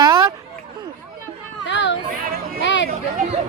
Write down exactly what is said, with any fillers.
Nose. Head.